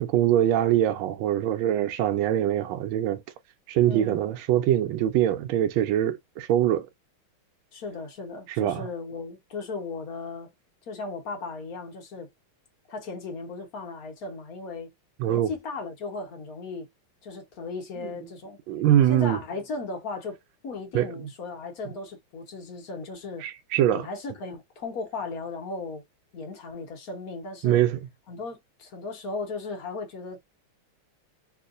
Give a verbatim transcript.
工作压力也好，或者说是上年龄了也好，这个身体可嗯。能说病就病了，这个确实说不准，是的，是的，就是吧？是我，就是我的，就像我爸爸一样，就是他前几年不是犯了癌症嘛，因为年纪哦，大了就会很容易就是得一些这种。现在嗯嗯，癌症的话就不一没定所有癌症都是不治之症，就是是的，你还是可以通过化疗然后延长你的生命，但是没错，很多很多时候就是还会觉得